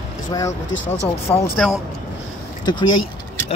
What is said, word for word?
as well, but this also folds down to create